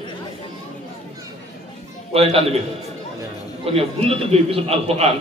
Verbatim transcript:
wala tànn bi kon yow bu ñu la tuddee bisub alquran